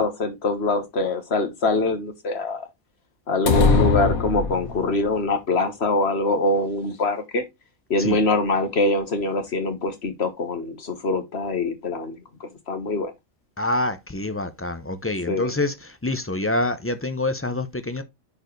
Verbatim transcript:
en todos lados te sal- sales, no sé, a algún lugar como concurrido, una plaza o algo, o un parque, y es muy Sí. normal que haya un señor así en un puestito con su fruta y te la venden con queso, está muy bueno. Ah, qué bacán. Ok, Sí, entonces, listo, ya, ya tengo esas dos pequeñas